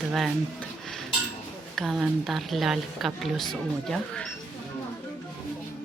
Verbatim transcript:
Адвент, календар, лялька плюс одяг.